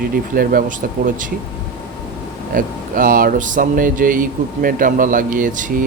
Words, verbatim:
রিফিলের ব্যবস্থা করেছি। আর সামনে যে ইকুইপমেন্ট আমরা লাগিয়েছি